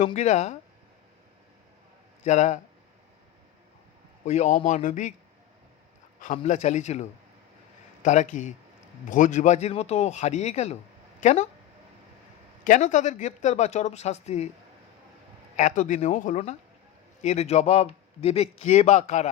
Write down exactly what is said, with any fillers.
জঙ্গিরা যারা ওই অমানবিক হামলা চালিয়েছিল তারা কি ভোজবাজির মতো হারিয়ে গেল? কেন কেন তাদের গ্রেপ্তার বা চরম শাস্তি এতদিনেও হলো না? এর জবাব দেবে কে বা কারা?